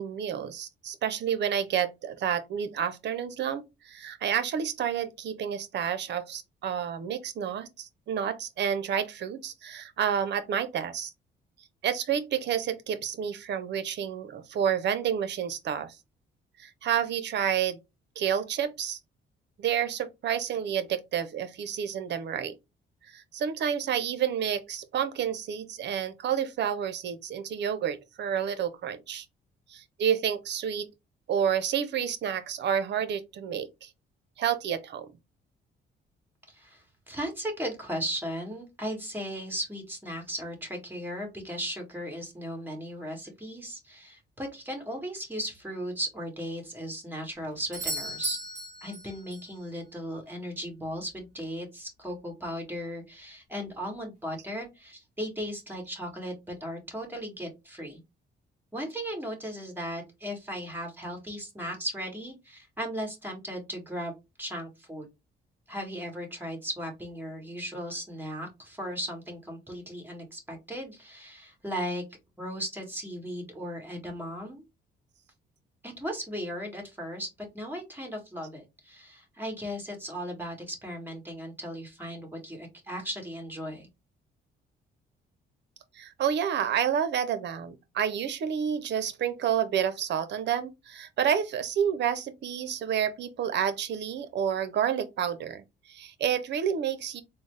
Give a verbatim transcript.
meals, especially when I get that mid-afternoon slump. I actually started keeping a stash of uh, mixed nuts, nuts and dried fruits um, at my desk. It's great because it keeps me from reaching for vending machine stuff. Have you tried kale chips? They're surprisingly addictive if you season them right. Sometimes I even mix pumpkin seeds and cauliflower seeds into yogurt for a little crunch. Do you think sweet or savory snacks are harder to make healthy at home? That's a good question. I'd say sweet snacks are trickier because sugar is no many recipes, but you can always use fruits or dates as natural sweeteners. I've been making little energy balls with dates, cocoa powder, and almond butter. They taste like chocolate but are totally guilt free. One thing I notice is that if I have healthy snacks ready, I'm less tempted to grab junk food. Have you ever tried swapping your usual snack for something completely unexpected, like roasted seaweed or edamame? It was weird at first, but now I kind of love it. I guess it's all about experimenting until you find what you ac- actually enjoy. Oh yeah, I love edamame. I usually just sprinkle a bit of salt on them, but I've seen recipes where people add chili or garlic powder. It really makes you